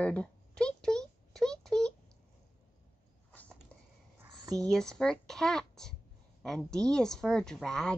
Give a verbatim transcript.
Tweet, tweet, tweet, tweet. C is for cat, and D is for dragon.